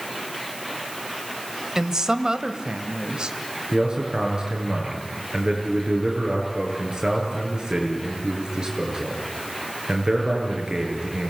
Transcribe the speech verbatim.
In some other families, he also promised him money, and that he would deliver up both himself and the city into his disposal, and thereby mitigated the